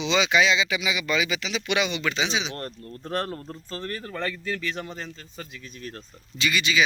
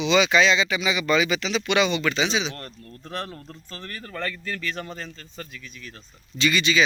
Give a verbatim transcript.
ಹೂವು ಕಾಯಿ ಆಗೋ ಟೈಮ್ನಾಗ ಬಳಿ ಬತ್ತಂದ್ರೆ ಪೂರಾ ಹೋಗ್ಬಿಡ್ತಾನೆ ಸರ್? ಉದ್ರ ಉದುರ್ತದ್ರಿ ಇದ್ರ ಒಳಗಿದ್ದೀನಿ ಬೀಜ ಮತ್ತೆ ಅಂತ ಸರ್ ಜಿಗಿ ಜಿಗಿ ಇದೆ ಸರ್. ಜಿಗಿ ಜಿಗಿ